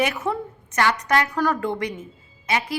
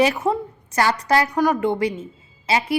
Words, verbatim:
দেখুন চাঁদটা এখনো ডোবেনি, একই